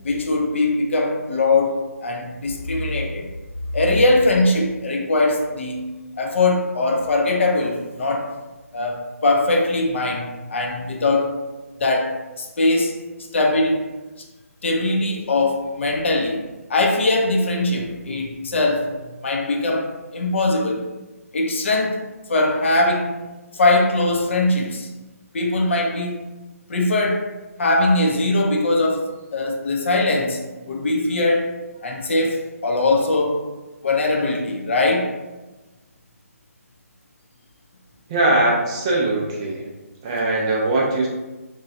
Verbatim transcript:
which would be become loud and discriminated. A real friendship requires the effort or forgettable, not uh, perfectly mind, and without that space, stabil- stability of mentally. I fear the friendship itself might become impossible. Its strength for having five close friendships. People might be preferred having a zero because of uh, the silence would be feared and safe or also vulnerability, right? Yeah, absolutely. And uh, what you